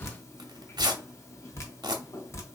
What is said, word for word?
(no speech)